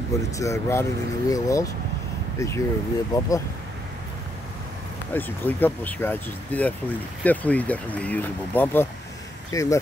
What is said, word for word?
but it's uh, rotted in the wheel wells. There's your rear bumper. Nice and clean, couple of scratches. Definitely, definitely, definitely a usable bumper. Okay, left.